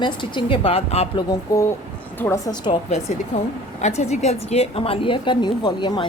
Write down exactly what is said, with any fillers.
मैं स्टिचिंग के बाद आप लोगों को थोड़ा सा स्टॉक वैसे दिखाऊं। अच्छा जी गर्ल्स, ये अमालिया का न्यू वॉल्यूम